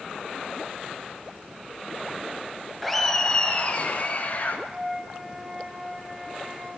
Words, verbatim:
(no speech)